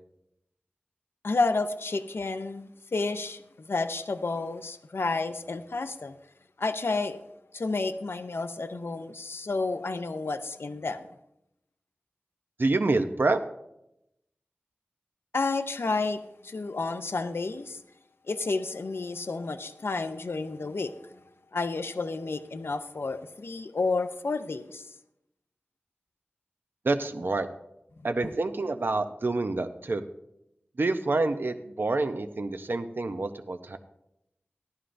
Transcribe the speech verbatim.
A lot of chicken, fish, vegetables, rice, and pasta. I try to make my meals at home so I know what's in them. Do you meal prep? I try to on Sundays. It saves me so much time during the week. I usually make enough for three or four days. That's smart. I've been thinking about doing that too. Do you find it boring eating the same thing multiple times?